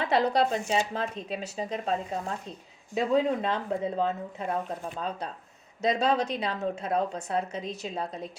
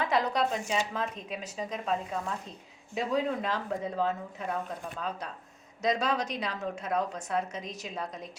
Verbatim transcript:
તાલુકા પંચાયતમાંથી તેમજ નગરપાલિકામાંથી ડભોઈનું નામ બદલવાનો ઠરાવ કરવામાં આવતા દર્ભાવતી નામનો ઠરાવ પસાર કરી જિલ્લા કલેક્ટર